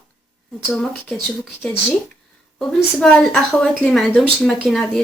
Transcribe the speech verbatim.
هانتوما كي كتشوفوا كي كتجي. وبالنسبه للاخوات اللي ما عندهمش الماكينه ديال